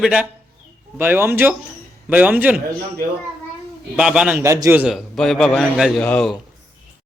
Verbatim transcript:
બેટા ભાઈ આમ જો ભાઈ આમ જો ને બાબાના અંગાજ જો છે ભાઈ બાબાના અંગાજ જો. હા